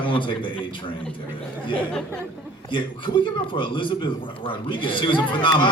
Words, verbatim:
I'm gonna take the A train. Yeah, yeah. Can we give it up for Elizabeth Rodriguez? She was a phenomenal.